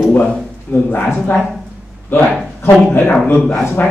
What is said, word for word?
ngừng lại xuất phát. Đúng rồi, không thể nào ngừng lại xuất phát